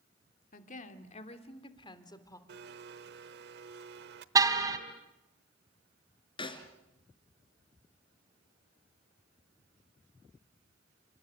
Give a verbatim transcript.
Again, everything depends upon